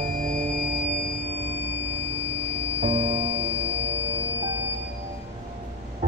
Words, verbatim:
(no speech)